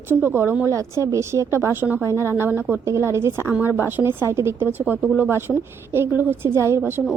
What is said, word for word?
প্রচণ্ড গরমও লাগছে, বেশি একটা বাসনও হয় না রান্নাবান্না করতে গেলে। আর এই যে আমার বাসনের সাইডে দেখতে পাচ্ছি কতগুলো বাসন, এইগুলো হচ্ছে জায়ের বাসন।